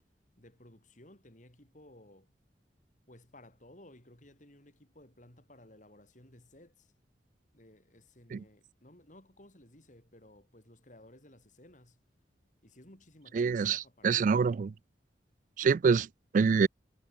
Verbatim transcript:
de producción, tenía equipo pues para todo y creo que ya tenía un equipo de planta para la elaboración de sets, de Sí, escene, no, me- no me acuerdo cómo se les dice, pero pues los creadores de las escenas. Y sí es muchísima sí, gente que trabaja es, para es eso. escenógrafo. Sí, pues.